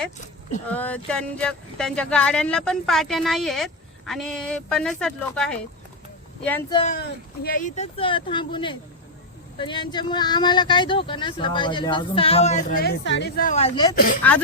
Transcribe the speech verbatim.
त्यांच्या त्यांच्या गाड्यांना पण पाट्या नाही आहेत आणि पन्नास साठ लोक आहेत. यांचं हे इथंच थांबून आहेत, पण यांच्यामुळे आम्हाला काही धोका नसला पाहिजे. सहा वाजले साडेसहा वाजले.